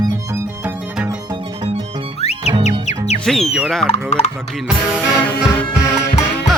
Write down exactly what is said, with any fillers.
Sin llorar, Roberto Aquino.